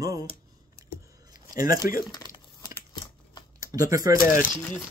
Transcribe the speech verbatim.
No. And that's pretty good. Do I prefer the cheese